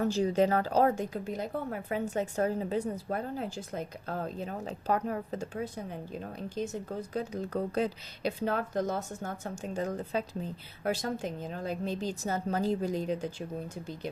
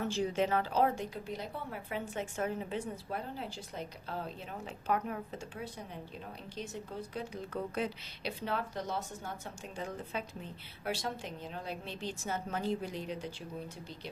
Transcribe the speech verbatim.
you, they're not, or they could be like, oh, my friend's like starting a business, why don't I just like uh you know like partner up with the person, and you know in case it goes good, it'll go good. If not, the loss is not something that'll affect me or something, you know like maybe it's not money related that you're going to be given.